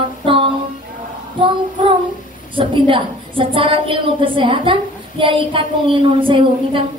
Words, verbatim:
tong tongkrong sepindah secara ilmu kesehatan Kyai Kakung Nyuwun Sewu ingkang